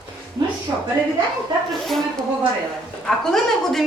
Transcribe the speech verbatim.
Ну що, перевіряємо те, про що ми поговорили. А коли ми будемо